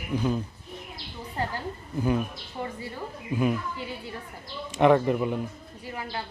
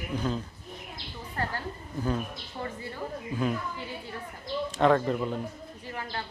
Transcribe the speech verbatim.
Two seven four zero three zero seven. আর একবার বলেন। Zero one